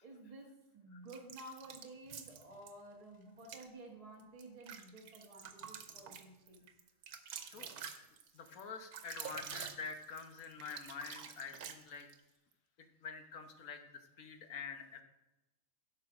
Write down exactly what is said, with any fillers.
Is this good nowadays, or what are the advantage and disadvantages for these things? So the first advantage that comes in my mind, I think like it when it comes to like the speed and